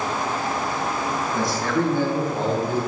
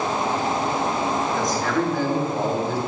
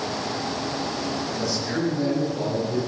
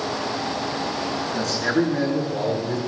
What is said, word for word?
As every man will follow his